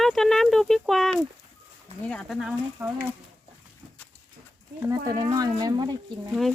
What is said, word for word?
ต้นน้ำดูพี่กวางนี่แหละต้นน้ำให้เขาเลยน่าจะได้นอนไหมไม่ได้กินนะ